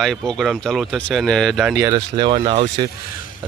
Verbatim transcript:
આ પ્રોગ્રામ ચાલુ થશે અને દાંડિયા રસ લેવાના આવશે